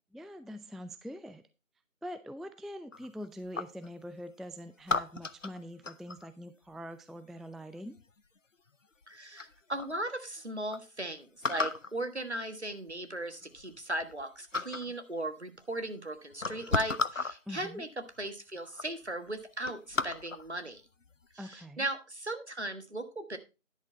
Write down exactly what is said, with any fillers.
Yeah, that sounds good. But what can people do if their neighborhood doesn't have much money for things like new parks or better lighting? A lot of small things like organizing neighbors to keep sidewalks clean or reporting broken streetlights can Hmm. make a place feel safer without spending money. Okay. Now, sometimes local bu-